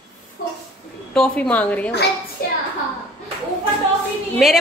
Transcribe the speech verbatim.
Toffee मांग रही है। अच्छा, ऊपर टॉफी नहीं है। मेरे